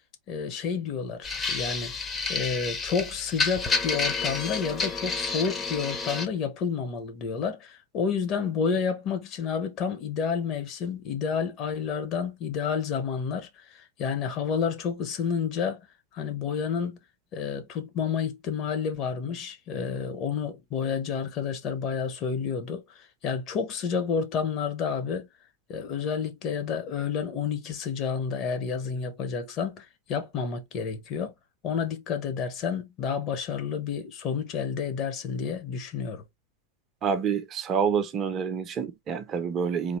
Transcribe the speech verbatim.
e, şey diyorlar yani e, çok sıcak bir ortamda ya da çok soğuk bir ortamda yapılmamalı diyorlar. O yüzden boya yapmak için abi tam ideal mevsim, ideal aylardan, ideal zamanlar. Yani havalar çok ısınınca hani boyanın e, tutmama ihtimali varmış. E, onu boyacı arkadaşlar bayağı söylüyordu. Yani çok sıcak ortamlarda abi e, özellikle ya da öğlen on iki sıcağında eğer yazın yapacaksan yapmamak gerekiyor. Ona dikkat edersen daha başarılı bir sonuç elde edersin diye düşünüyorum. Abi sağ olasın önerin için. Yani tabii böyle in